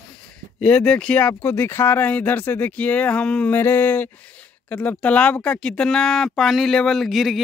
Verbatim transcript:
ये देखिए आपको दिखा रहे हैं, इधर से देखिए हम मेरे मतलब तालाब का कितना पानी लेवल गिर गया।